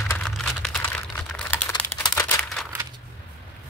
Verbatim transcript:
(no speech)